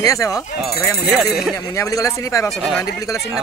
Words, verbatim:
আছে অ মুনিয়া বুলি কলে চিনি পাই বা সবে নয়নদ্বীপ বুলি কলে চিনি